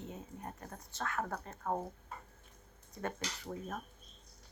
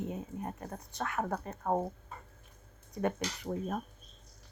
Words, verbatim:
يعني هكذا تتشحر دقيقة وتدبل شوية.